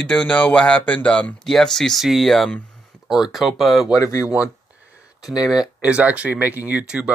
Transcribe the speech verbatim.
You don't know what happened. Um, the F C C, um, or COPA, whatever you want to name it, is actually making YouTube